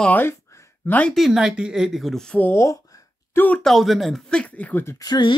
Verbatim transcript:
five, nineteen ninety-eight equal to four, two thousand six equal to three,